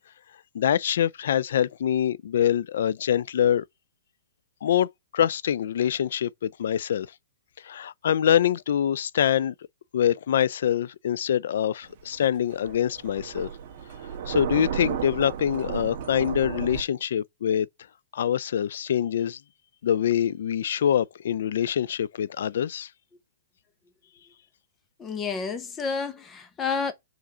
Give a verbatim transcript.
That shift has helped me build a gentler, more trusting relationship with myself. I'm learning to stand with myself instead of standing against myself. So, do you think developing a kinder relationship with ourselves changes the way we show up in relationship with others? Yes, uh, uh,